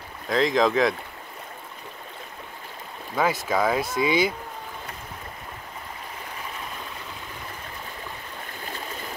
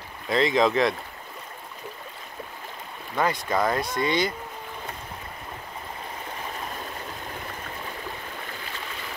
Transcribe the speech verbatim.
There you go, good. Nice, guys, see?